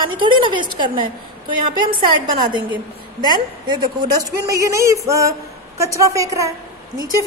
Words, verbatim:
पानी थोड़ी ना वेस्ट करना है, तो यहाँ पे हम सैड बना देंगे। देन ये देखो डस्टबिन में ये नहीं कचरा फेंक रहा है, नीचे